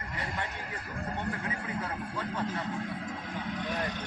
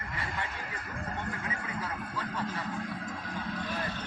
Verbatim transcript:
ઘણી બધી